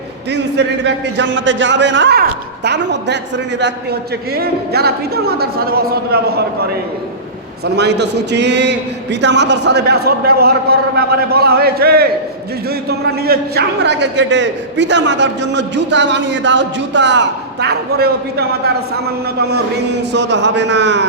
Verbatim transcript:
তিন শ্রেণীর ব্যক্তি জান্নাতে যাবে না, তার মধ্যে এক শ্রেণীর ব্যক্তি হচ্ছে কি, যারা পিতা মাতার সাথে অসৎ ব্যবহার করে। সম্মানিত সূচি, পিতা মাতার সাথে অসৎ ব্যবহার করার ব্যাপারে বলা হয়েছে যে যদি তোমরা নিজের চামড়াকে কেটে পিতা মাতার জন্য জুতা বানিয়ে দাও, জুতা, তারপরেও পিতা মাতার সামান্যতম ঋণ শোধ হবে না।